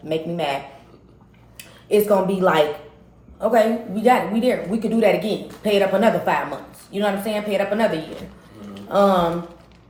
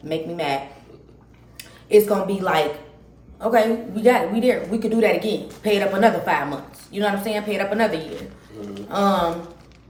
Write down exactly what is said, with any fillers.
make me mad. It's going to be like, okay, we got it. We there. We could do that again. Pay it up another five months. You know what I'm saying? Pay it up another year. Mm-hmm. Um,